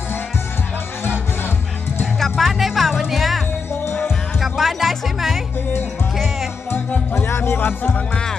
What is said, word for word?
กลับบ้านได้เปล่าวันนี้กลับบ้านได้ใช่ไหมโอเควันนี้มีความสุขมาก